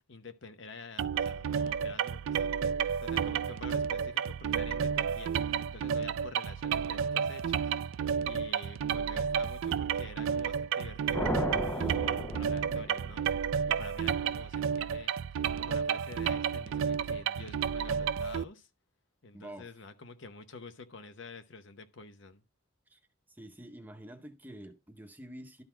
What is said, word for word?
Independiente, era, o sea, no, era entonces como que un valor específico porque era independiente, entonces no había correlación entre estos hechos y pues me gustaba mucho porque era como bastante divertido como aleatorio, ¿no? Y para mí era como sentirme como la frase de Einstein dice que Dios no juega los dados, entonces me da como que mucho gusto con esa distribución de Poisson. Sí, sí, imagínate que yo sí vi, sí-